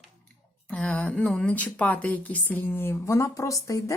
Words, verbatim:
ну, не чіпати якісь лінії. Вона просто йде